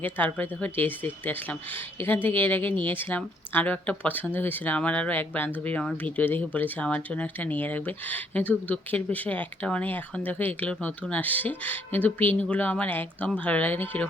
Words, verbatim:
তারপরে দেখো ড্রেস দেখতে আসলাম। এখান থেকে এর আগে নিয়েছিলাম, আরও একটা পছন্দ হয়েছিল আমার। আরও এক বান্ধবী আমার ভিডিও দেখে বলেছে আমার জন্য একটা নিয়ে রাখবে, কিন্তু দুঃখের বিষয় একটা মানে এখন দেখো এগুলো নতুন আসছে, কিন্তু পিনগুলো আমার একদম ভালো লাগেনি, কীরকম